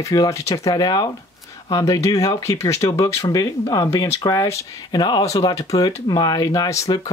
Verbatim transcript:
if you would like to check that out. Um, they do help keep your steelbooks from being, um, being scratched. And I also like to put my nice slip